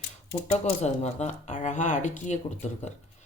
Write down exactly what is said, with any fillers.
முட்டைக்கோஸ் அது மாதிரி தான் அழகாக அடுக்கியே கொடுத்துருக்கார்.